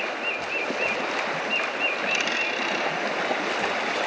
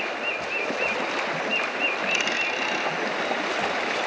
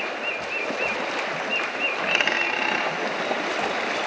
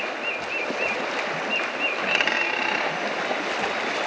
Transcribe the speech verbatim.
(no speech)